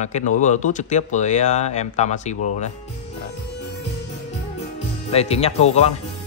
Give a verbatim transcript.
kết nối Bluetooth trực tiếp với em Tamashi Pro đây. Đấy. Đây tiếng nhạc thô các bác này.